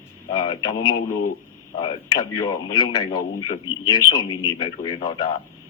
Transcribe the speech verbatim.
အာဒါမှမဟုတ်လို့အာထပ်ပြီးတော့မလုံနိုင်တော့ဘူးဆိုပြီးရဲစွန်နေနေမယ်ဆိုရင်တော့ဒါ